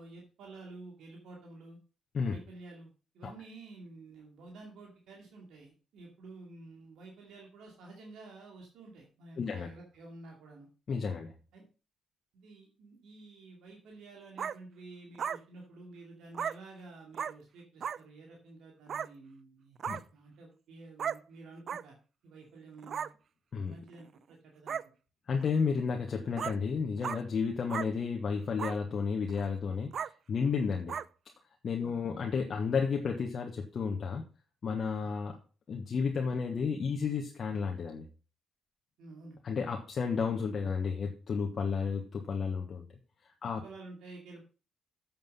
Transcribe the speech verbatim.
ఎత్తుపల్లాలు, గెలుపోటములు, హ్మ్. వైఫల్యాలు అ ఇవన్నీ హ్మ్, ఒకదానికొకటి కలిసుంటాయి. ఇప్పుడు హ్మ్, వైఫల్యాలు కూడా సహజంగా వస్తూ ఉంటాయి. మనం ఎంత నిజంగానే. జాగ్రత్తగా ఉన్నా కూడాను. నిజంగానే. అయి ఇది ఈ వైఫల్యాలు అనేటువంటివి మీకొచ్చినప్పుడు మీరు దాన్ని ఎలాగా మీరు స్వీకరిస్తారు? ఏ రకంగా దాన్ని హ్మ్, హ్మ్. అంటే ఏ మీరనుకుంటారు? ఈ వైఫల్యం హ్మ్. మంచిదనుకుంటారా? చెడ్డదనుకుంటారా? అంటే మీరిందాక చెప్పినట్టండి నిజంగా జీవితం అనేది వైఫల్యాలతోని, విజయాలతోని నిండిందండి. నేను ఆ! అంటే అందరికీ ప్రతిసారి చెప్తూ ఉంటా. మన జీవితం అనేది ఈసీజీ స్కాన్ లాంటిదండి. హ్మ్. అవును. అంటే అప్స్ అండ్ డౌన్స్ ఉంటాయి గదండీ. ఎత్తులు, పల్లాలు, ఎత్తు పల్లాలు ఉంటూ ఉంటాయి. ఆ ఎత్తుపల్లాలుంటాయి. గెలుపు